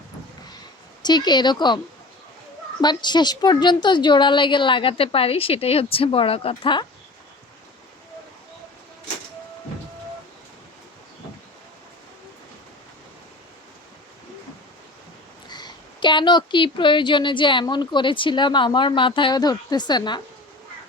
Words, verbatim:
ঠিক এরকম, বাট শেষ পর্যন্ত জোড়া লেগে লাগাতে পারি, সেটাই হচ্ছে বড় কথা। কেন কি প্রয়োজনে যে এমন করেছিলাম আমার মাথায়ও ধরতেছে না।